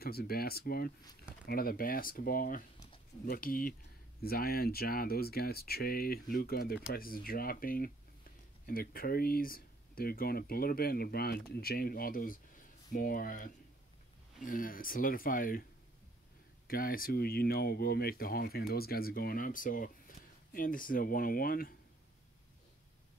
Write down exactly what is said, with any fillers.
comes with basketball. A lot of the basketball, rookie, Zion, Ja, those guys, Trey, Luka, their prices are dropping. And their Currys, they're going up a little bit. And LeBron and James, all those more uh, solidified guys who you know will make the Hall of Fame, those guys are going up. So, and this is a one oh one.